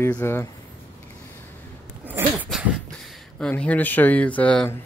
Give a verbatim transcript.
The I'm here to show you the